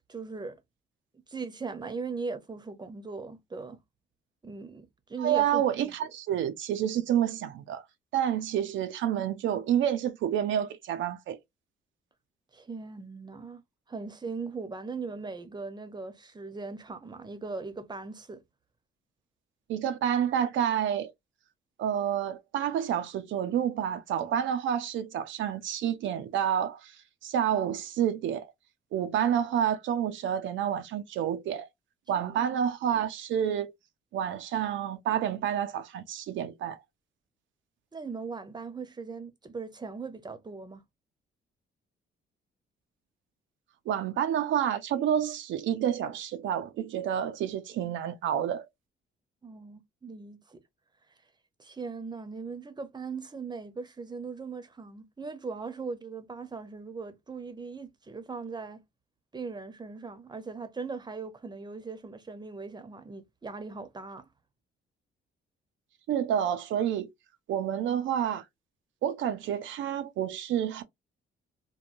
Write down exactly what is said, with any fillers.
就是寄钱嘛，因为你也付出工作的，嗯，就你也对呀，付出。我一开始其实是这么想的，但其实他们就医院是普遍没有给加班费。天呐，很辛苦吧？那你们每一个那个时间长吗？一个一个班次？一个班大概呃八个小时左右吧。早班的话是早上七点到下午四点，午班的话中午十二点到晚上九点，晚班的话是晚上八点半到早上七点半。那你们晚班会时间，不是钱会比较多吗？晚班的话差不多十一个小时吧，我就觉得其实挺难熬的。哦，理解。天呐，你们这个班次每个时间都这么长，因为主要是我觉得八小时如果注意力一直放在病人身上，而且他真的还有可能有一些什么生命危险的话，你压力好大啊。是的，所以我们的话，我感觉它不是很。